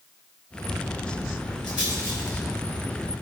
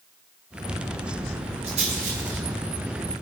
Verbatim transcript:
(no speech)